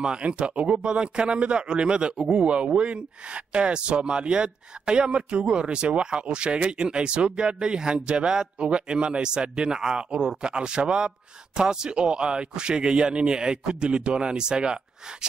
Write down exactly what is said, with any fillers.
ma inta ugu badan kana mid ah culimada ugu waaweyn ee Soomaaliyeed ayaa markii ugu horeysay waxa uu sheegay in ay soo gaadhay hanjabaad uga imanaysa dhinaca ururka Al-Shabaab taasi oo ay ku sheegayaan in ay ku dili doonaan isaga